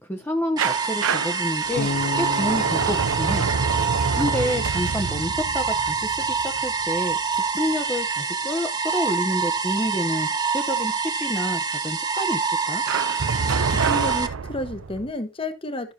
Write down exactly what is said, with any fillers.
그 상황 자체를 적어보는 게 꽤 도움이 될 것 같긴 해요. 근데 잠깐 멈췄다가 다시 쓰기 시작할 때 집중력을 다시 끌어 끌어올리는 데 도움이 되는 구체적인 팁이나 작은 습관이 있을까? 집중력이 흐트러질 때는 짧게라도